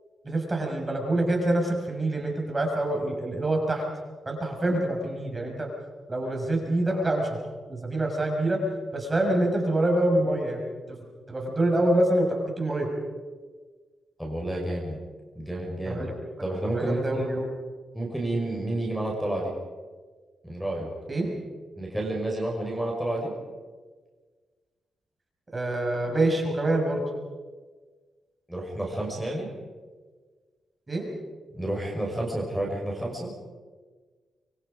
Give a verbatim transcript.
بتفتح البلكونه كده تلاقي نفسك في النيل، ان انت بتبقى قاعد في اول اللي هو تحت، فانت حرفيا بتبقى في النيل. يعني انت لو نزلت ايدك، لا مش السفينه نفسها كبيره، بس فاهم ان انت بتبقى قريب قوي من الميه، يعني انت بتبقى في الدور الاول مثلا وتحتك الميه. طب والله جامد، جامد جامد. طب احنا ممكن جامده قوي. ممكن ممكن ي- مين يجي معانا الطلعة دي من رأيك؟ ايه؟ نكلم مازن واحمد يجي معانا الطلعة دي. آه ماشي، وكمان برضه. نروح احنا الخمسة يعني. ايه؟ نروح احنا الخمسة، نتحرك احنا الخمسة.